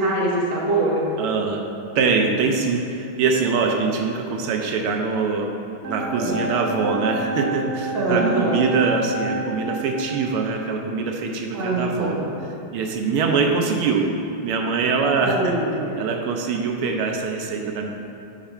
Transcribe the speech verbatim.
esse sabor? Aham. Tem, tem sim. E assim, lógico, a gente nunca consegue chegar no na cozinha da avó, né. Na Aham. comida, assim, a comida afetiva, né, aquela comida afetiva que é da avó. Aham. E assim, minha mãe conseguiu. Minha mãe ela Hã. ela conseguiu pegar essa receita da